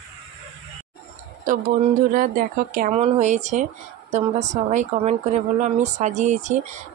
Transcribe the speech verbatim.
তো বন্ধুরা দেখো কেমন হয়েছে, তোমরা সবাই কমেন্ট করে বলো। আমি সাজিয়েছি